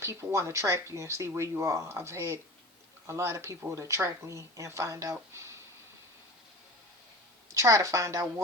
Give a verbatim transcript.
people want to track you and see where you are. I've had a lot of people that track me and find out, try to find out what